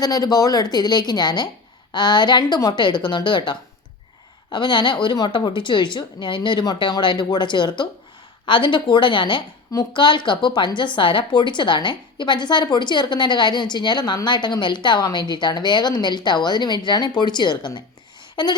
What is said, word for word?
തന്നെ ഒരു ബൗളെടുത്ത് ഇതിലേക്ക് ഞാൻ രണ്ട് മുട്ട എടുക്കുന്നുണ്ട് കേട്ടോ. അപ്പോൾ ഞാൻ ഒരു മുട്ട പൊട്ടിച്ചു ഒഴിച്ചു. ഞാൻ ഇന്നൊരു മുട്ടയും കൂടെ അതിൻ്റെ കൂടെ ചേർത്തു. അതിൻ്റെ കൂടെ ഞാൻ മുക്കാൽ കപ്പ് പഞ്ചസാര പൊടിച്ചതാണ്. ഈ പഞ്ചസാര പൊടിച്ച് ചേർക്കുന്നതിൻ്റെ കാര്യം എന്ന് വെച്ച് കഴിഞ്ഞാൽ നന്നായിട്ടങ്ങ് മെൽറ്റ് ആവാൻ വേണ്ടിയിട്ടാണ്, വേഗം മെൽറ്റ് ആവും, അതിന് വേണ്ടിയിട്ടാണ് പൊടിച്ച് ചേർക്കുന്നത്. എന്നിട്ട്